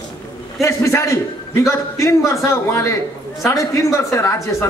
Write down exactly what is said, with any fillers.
त्यस पछाडि विगत तीन वर्ष उहाँले साढे तीन वर्ष राज्य